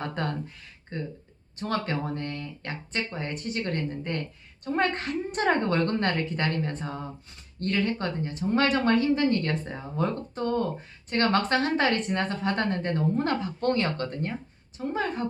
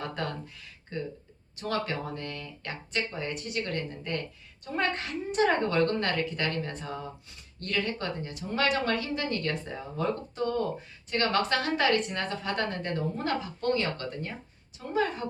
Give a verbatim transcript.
어떤 그 종합병원에 약제과에 취직을 했는데 정말 간절하게 월급날을 기다리면서 일을 했거든요. 정말 정말 힘든 일이었어요. 월급도 제가 막상 한 달이 지나서 받았는데 너무나 박봉이었거든요. 정말